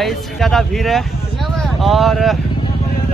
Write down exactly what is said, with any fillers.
ज़्यादा भीड़ है और